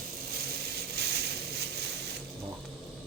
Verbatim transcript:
Oh.